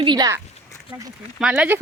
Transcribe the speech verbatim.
तिला मला जे